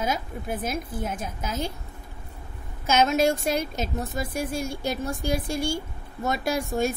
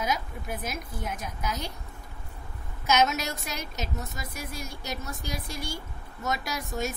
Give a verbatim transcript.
द्वारा रिप्रेजेंट किया जाता है। कार्बन डाइऑक्साइड एटमॉस्फेयर से एटमॉस्फेयर से ली, वाटर सोइल